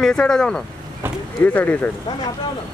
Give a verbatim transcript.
ये साइड आ जाओ ना, ये साइड ये साइड